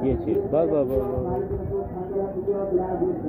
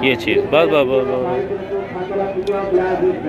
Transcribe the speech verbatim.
ये चीज़ बस बस बस